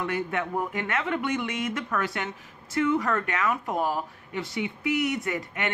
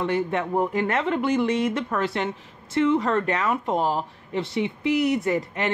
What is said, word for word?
that will inevitably lead the person to her downfall if she feeds it and